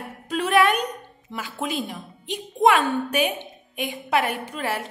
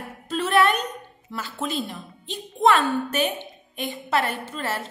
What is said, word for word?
plural masculino y cuante es para el plural